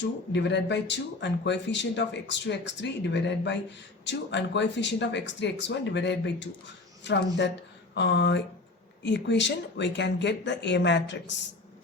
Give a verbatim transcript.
two divided by two and coefficient of x two, x three divided by two and coefficient of x three, x one divided by two. From that uh, equation we can get the A matrix.